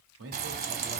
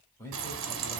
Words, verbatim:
Wait for